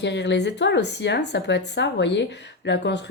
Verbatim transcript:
Acquérir les étoiles aussi, hein, ça peut être ça, vous voyez, la construction.